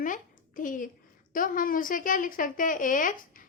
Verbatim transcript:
में थी। तो हम उसे क्या लिख सकते हैं, एक्स